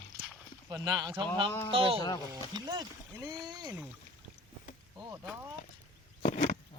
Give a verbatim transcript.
ฝนหนังช่องทำโตพิลึกนี่นี่โอ้ดอก